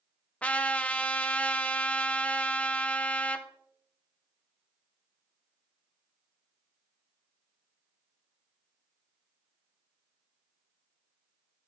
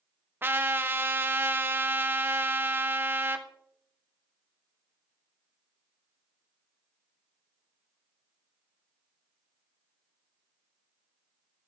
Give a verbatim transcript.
(no speech)